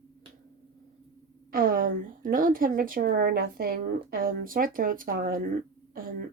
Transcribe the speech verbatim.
Um, no temperature or nothing. Um, sore throat's gone. Um,